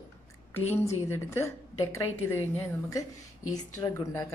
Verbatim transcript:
Clean ചെയ്തെടുത്ത് decorate ചെയ്ത് കഴിഞ്ഞാൽ നമുക്ക് ഈസ്റ്റർ എഗ് ഉണ്ടാക്കാം.